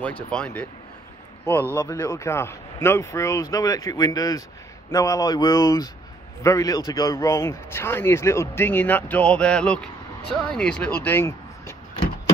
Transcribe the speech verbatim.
way to find it. What a lovely little car. No frills, no electric windows, no alloy wheels, very little to go wrong. Tiniest little ding in that door there, look. Tiniest little ding.